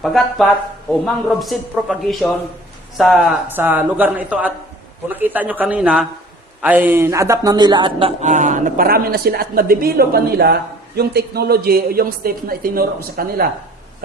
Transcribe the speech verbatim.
pagatpat o mangrove seed propagation sa sa lugar na ito. At kung nakita nyo kanina, ay na-adapt na nila at uh, nagparami na sila at na-develop pa nila yung technology o yung steps na itinuro sa kanila.